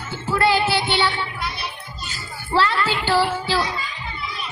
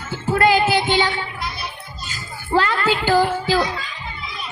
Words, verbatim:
पुढे येते तिला वाघ पिट्टू